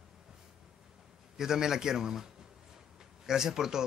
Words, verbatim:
Yo también la quiero, mamá. Gracias por todo.